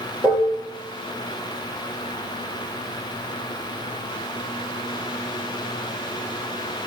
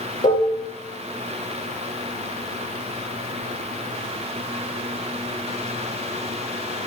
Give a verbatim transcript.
(no speech)